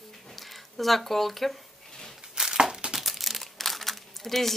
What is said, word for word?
заколки, резинки.